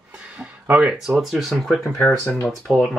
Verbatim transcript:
Okay, so let's do some quick comparison. Let's pull up